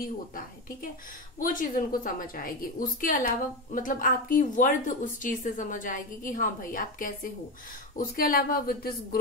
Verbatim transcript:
होता है, ठीक है, वो चीज उनको समझ आएगी। उसके अलावा मतलब आपकी वर्थ उस चीज से समझ आएगी कि हाँ भाई आप कैसे हो। उसके अलावा विद दिस